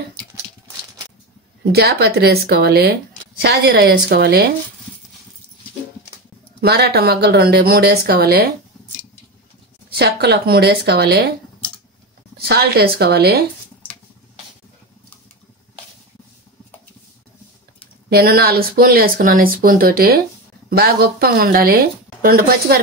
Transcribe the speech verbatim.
జాపత్రి వేసుకోవాలి, షాజీరా వేసుకోవాలి, మరాఠా మొగ్గలు రెండు మూడు వేసుకోవాలి, చెక్కలు ఒక మూడు వేసుకోవాలి, సాల్ట్ వేసుకోవాలి. నేను నాలుగు స్పూన్లు వేసుకున్నాను. ఈ స్పూన్ తోటి బాగా ఉప్పంగా ఉండాలి. రెండు పచ్చిమిరపకాయలు